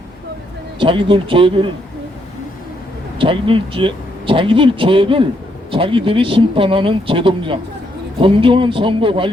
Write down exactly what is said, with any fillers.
자기들 죄를 자기들 죄 자기들 죄를 자기들이 심판하는 제도입니다. 공정한 선거 관리